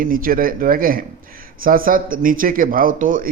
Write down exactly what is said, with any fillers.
नीचे रह, रह गए हैं। साथ साथ नीचे के भाव तो